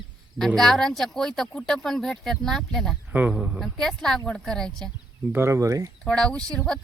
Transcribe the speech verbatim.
आणि गावरांच्या कोई तर कुठं पण भेटतात ना आपल्याला, हो हो हो, तेच लागवड करायच्या. बरोबर आहे. थोडा उशीर होत